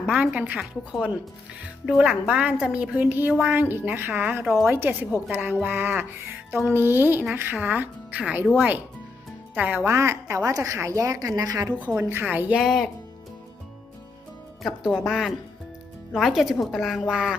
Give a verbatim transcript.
บ้านกันค่ะทุกคนดูหลังบ้านจะมีพื้นที่ว่างอีกนะคะหนึ่งร้อยเจ็ดสิบหกตารางวาตรงนี้นะคะขายด้วยแต่ว่าแต่ว่าจะขายแยกกันนะคะทุกคนขายแยกกับตัวบ้านหนึ่งร้อยเจ็ดสิบหกตารางวา